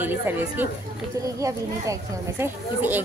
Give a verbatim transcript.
Daily service की। तो चलिए अभी इन्हीं टैक्सियों में से किसी एक